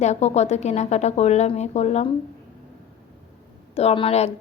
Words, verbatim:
দেখো কত কেনাকাটা করলাম এ করলাম। তো আমার এক